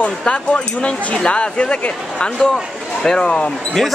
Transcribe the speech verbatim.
con taco y una enchilada, así es de que ando, pero muy